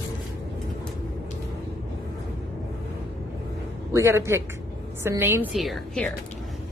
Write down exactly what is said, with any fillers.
We got to pick some names here. Here.